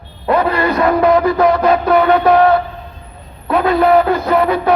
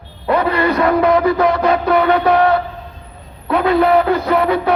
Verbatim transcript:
অভিসংবাদিত ছাত্র নেতা কুমিল্লা বিশ্ববিদ্যালয়